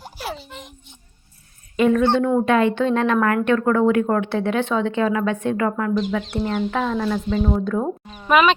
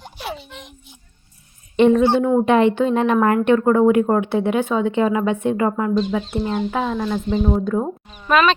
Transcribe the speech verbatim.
ಎಲ್ರದ್ದು ಊಟ ಆಯಿತು. ಇನ್ನು ನಮ್ಮ ಆಂಟಿಯವ್ರು ಕೂಡ ಊರಿಗೆ ಹೊರಡ್ತಾ ಇದ್ದಾರೆ. ಸೊ ಅದಕ್ಕೆ ಅವ್ರನ್ನ ಬಸ್ಸಿಗೆ ಡ್ರಾಪ್ ಮಾಡಿಬಿಟ್ಟು ಬರ್ತೀನಿ ಅಂತ ನನ್ನ ಹಸ್ಬೆಂಡ್ ಹೋದ್ರು. ಮಾಮ